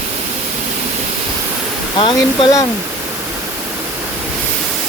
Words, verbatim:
Hangin pa lang.